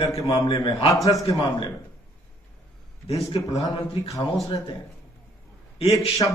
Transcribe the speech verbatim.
के मामले में, हाथरस के मामले में देश के प्रधानमंत्री खामोश रहते हैं, एक शब्द